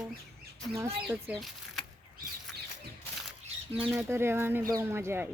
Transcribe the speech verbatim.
મસ્ત છે. મને તો રહેવાની બહુ મજા આવી.